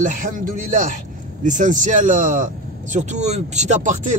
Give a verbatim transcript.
Alhamdoulilah, l'essentiel, euh, surtout petit aparté.